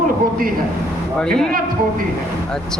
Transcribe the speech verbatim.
होती है, हिम्मत होती है। अच्छा।